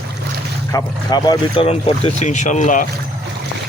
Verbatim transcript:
খাবার বিতরণ করতেছি ইনশাল্লাহ।